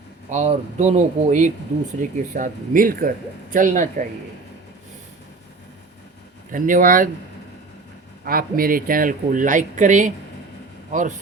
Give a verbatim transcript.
और दोनों को एक दूसरे के साथ मिलकर चलना चाहिए। धन्यवाद। आप मेरे चैनल को लाइक करें और